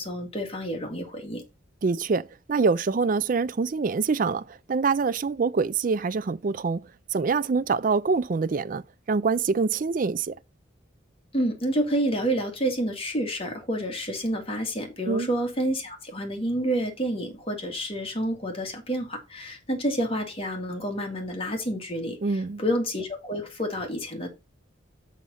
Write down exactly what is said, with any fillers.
松，对方也容易回应。的确，那有时候呢，虽然重新联系上了，但大家的生活轨迹还是很不同，怎么样才能找到共同的点呢？让关系更亲近一些？嗯，那就可以聊一聊最近的趣事儿，或者是新的发现，比如嗯，说分享喜欢的音乐、电影，或者是生活的小变化。那这些话题啊，能够慢慢的拉近距离，嗯。不用急着恢复到以前的